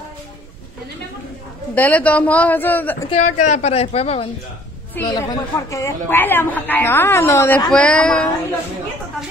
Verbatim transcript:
Dele todos modos, eso que va a quedar para después, para bueno. Sí, después, porque después le vamos a caer. Ah, no, después.